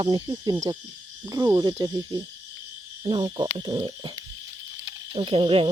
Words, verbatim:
นี่คือขึ้นจากรูด้วยจ้ะพี่ๆน้องเกาะตรงนี้ต้องแข็งแรง